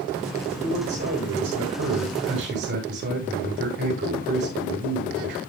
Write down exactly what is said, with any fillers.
What silence occurred as she sat beside him with her ankle braced on the knee.